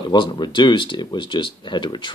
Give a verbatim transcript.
It wasn't reduced, it was just had to retract.